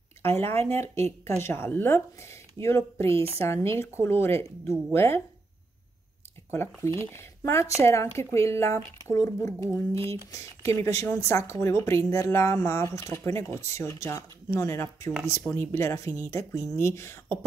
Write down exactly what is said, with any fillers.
eyeliner e kajal. Io l'ho presa nel colore due, eccola qui, ma c'era anche quella color burgundi che mi piaceva un sacco, volevo prenderla, ma purtroppo il negozio già non era più disponibile, era finita, e quindi ho